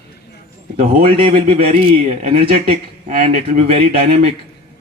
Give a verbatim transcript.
The whole day will be very energetic and it will be very dynamic.